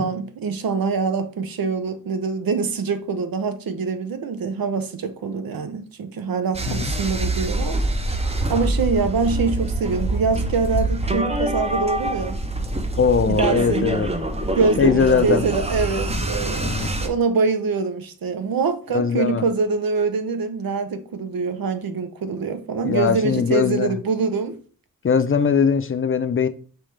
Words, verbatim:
İnşallah ya Rabbim şey olur, nedir, deniz sıcak olur, rahatça girebilirim de hava sıcak olur yani. Çünkü hala konusunda da diyorlar. Ama şey ya, ben şeyi çok seviyorum. Bu yazgârlarda köy pazarları olur ya. Oo, evet, evet. Teyzelerden. Evet. Ona bayılıyorum işte. Ya, muhakkak Özleme. köylü pazarını öğrenirim. Nerede kuruluyor, hangi gün kuruluyor falan. Ya Gözlemeci şimdi gözlem teyzeleri bulurum. gözleme dediğin şimdi benim beyin